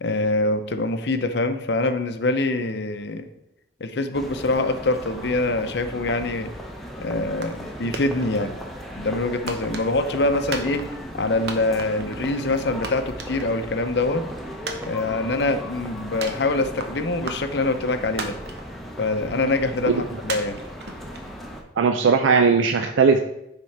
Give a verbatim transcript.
آه، وبتبقى مفيدة، فاهم؟ فأنا بالنسبة لي الفيسبوك بصراحة أكتر تطبيق أنا شايفه يعني آه، بيفيدني يعني. ده من وجهة نظري. ما بقعدش بقى مثلا إيه على ال- الريلز مثلا بتاعته كتير أو الكلام دوت. آه، إن أنا بحاول أستخدمه بالشكل اللي أنا قلت لك عليه ده. فأنا ناجح في ده الحمد لله يعني. انا بصراحه يعني مش هختلف